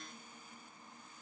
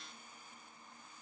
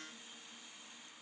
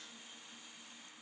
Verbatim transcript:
(no speech)